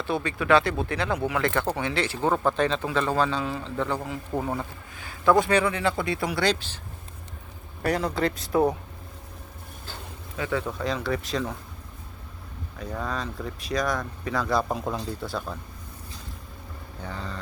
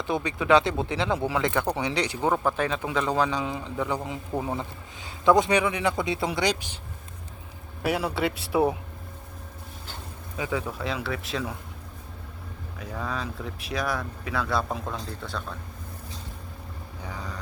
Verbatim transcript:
tubig to dati, buti na lang bumalik ako, kung hindi siguro patay na tong dalawa ng dalawang puno natin. Tapos meron din ako ditong grapes. Ayan o, grapes to. Ito ito, ayan grapes yan o. Ayan, grapes yan. Pinagapang ko lang dito sa kan. Ayan.